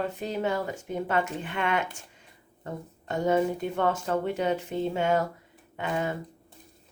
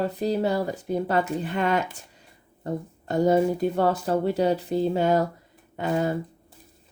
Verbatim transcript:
A female that's been badly hurt, a, a lonely, divorced or widowed female, um,